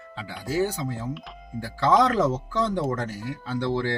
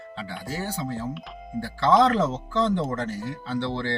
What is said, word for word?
and அதே சமயம் இந்த கார்ல உட்கார்ந்த உடனே அந்த ஒரு